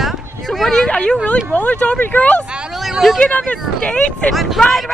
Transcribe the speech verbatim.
So what are you, are you really roller derby girls? Absolutely. You get on the skates and ride around.